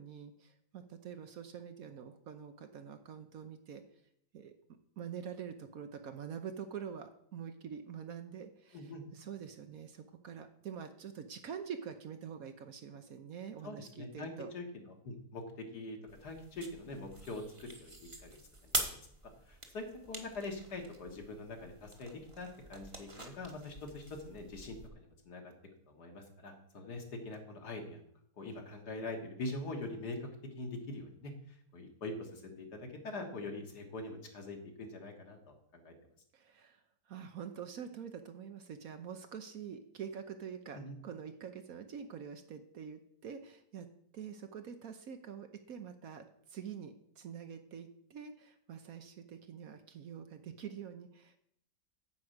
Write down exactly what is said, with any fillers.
に、まあ、例えばソーシャルメディアの他の方のアカウントを見て、えー、真似られるところとか学ぶところは思いっきり学んで、そうですよね、そこから。でもちょっと時間軸は決めた方がいいかもしれませんね、お話聞いてると。短期中期の目的とか、短期中期のね、目標を作るようにいっかげつとかにかげつとか、そういったこう中でしっかりとこう自分の中で達成できたって感じていくのが、また一つ一つね、自信とかにもつながっていくと思いますから、そのね、素敵なこのアイディアとか、こう今考えられているビジョンをより明確的にできるようにね、こう一歩一歩進んでいただけたら、こうより成功にも近づいていくんじゃないかなと考えてます。あ、本当おっしゃる通りだと思います。じゃあもう少し計画というか、うん、このいっかげつのうちにこれをしてって言ってやって、そこで達成感を得て、また次につなげていって、まあ、最終的には起業ができるように